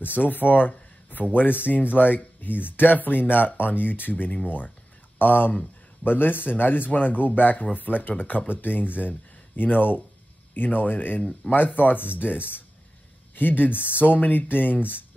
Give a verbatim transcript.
But so far, for what it seems like, he's definitely not on YouTube anymore. Um, but listen, I just want to go back and reflect on a couple of things. And, you know, you know, and, and my thoughts is this. He did so many things